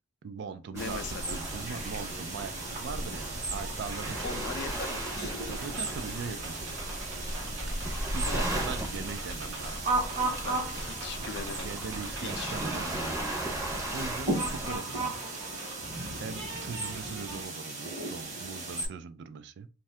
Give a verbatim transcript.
Buon, tu beva essere un molto, ma guardami, ah, sta facendo varietà, che cazzo di vero? Mi sembra ovviamente ah ah ah ci credo che è difficile. Hem çocuğunu sürdürmesi.